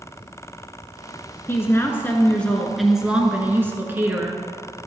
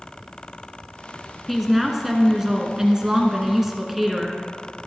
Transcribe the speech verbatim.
He is now seven years old and has long been a useful caterer.